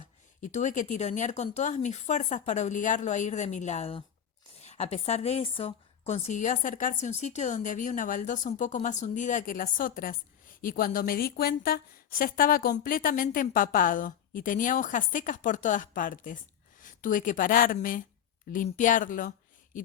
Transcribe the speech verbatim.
y tuve que tironear con todas mis fuerzas para obligarlo a ir de mi lado. A pesar de eso, consiguió acercarse a un sitio donde había una baldosa un poco más hundida que las otras, y cuando me di cuenta ya estaba completamente empapado y tenía hojas secas por todas partes. Tuve que pararme, limpiarlo y